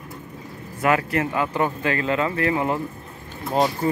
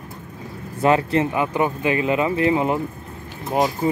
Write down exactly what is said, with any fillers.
Zarkent atrofidagilar ham bemalol borib